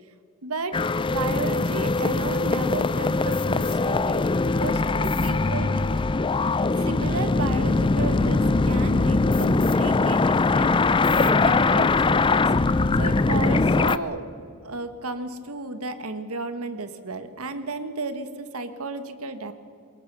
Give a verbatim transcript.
But biology alone never fulfills the story. Two people with similar biological traits can live completely different lives. So it also uh, comes to the environment as well. And then there is the psychological depth.